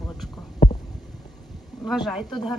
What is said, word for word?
Вважай, тут гарно.